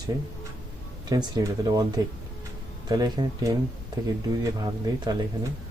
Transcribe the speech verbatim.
Ten centimetre, তাহলে অর্ধেক। তাহলে এখানে টেন থেকে দুই দিয়ে ভাগ দিই, তাহলে এখানে